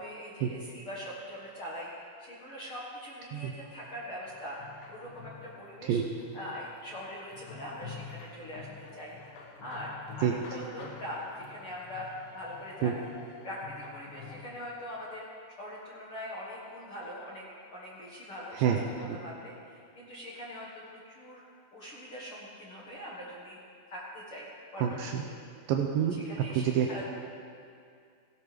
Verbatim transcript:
এই যে হুম, এসি বা সব যে আমরা চালাই, সেগুলো সবকিছু মিলিয়ে যে থাকার ব্যবস্থা, ওরকম একটা পরিবেশ ঠিক। আ শহরে রয়েছে বলে আমরা সেখানে চলে আসতে চাই। আর জি, আরেকটা জি। হলো গ্রাম, যেখানে আমরা ভালো করে হুম, জানি প্রাকৃতিক পরিবেশ যেখানে হয়তো আমাদের শহরের তুলনায় অনেক গুণ ভালো, অনেক, অনেক বেশি ভালো হ্যাঁ, স্বাস্থ্যের কথা ভাবলে। কিন্তু সেখানে হয়তো প্রচুর অসুবিধার সম্মুখীন হবে আমরা যদি থাকতে চাই অবশ্যই। পার্মানেন্টলি। তবে বন্ধু সেখানে আপনি যদি শিক্ষার